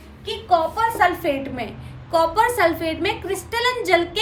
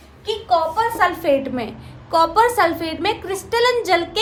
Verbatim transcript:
कि copper sulphate में copper sulphate में क्रिस्टलन जल के